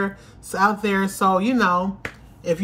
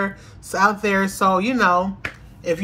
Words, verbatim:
out there. So, you know,